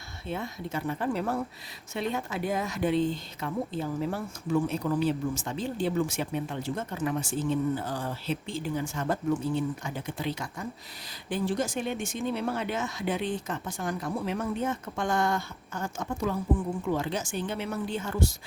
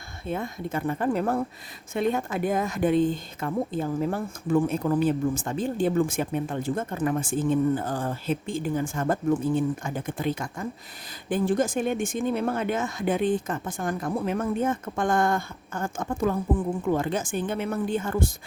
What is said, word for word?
ya, dikarenakan memang saya lihat ada dari kamu yang memang belum ekonominya belum stabil, dia belum siap mental juga karena masih ingin uh, happy dengan sahabat, belum ingin ada keterikatan. Dan juga saya lihat di sini memang ada dari pasangan kamu, memang dia kepala apa tulang punggung keluarga, sehingga memang dia harus